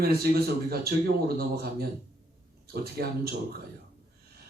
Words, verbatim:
그래서 이것을 우리가 적용으로 넘어가면 어떻게 하면 좋을까요?